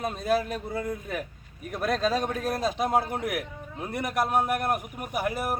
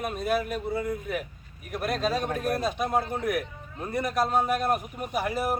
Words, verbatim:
ನಮ್ಮ ಹಿರಿಯರಲ್ಲೇ ಗುರುವರಲ್ಲೇ ಈಗ ಬರೇ ಗದಗ ಬೆಳಗ್ಗೆಯಿಂದ ಅಷ್ಟ ಮಾಡ್ಕೊಂಡ್ವಿ. ಮುಂದಿನ ಕಾಲಮಾನದಾಗ ನಾವು ಸುತ್ತಮುತ್ತ ಹಳ್ಳಿಯವ್ರು